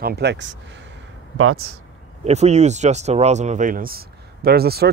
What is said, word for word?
complex. But if we use just arousal and valence, there's a certain